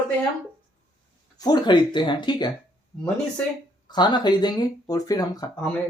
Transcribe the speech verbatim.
करते हैं, हम फूड खरीदते हैं, ठीक है, मनी से खाना खरीदेंगे और फिर हम हमें